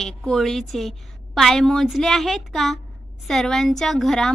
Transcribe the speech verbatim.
कोळीचे पाय मोजले आहेत का? सर्वांच्या घरा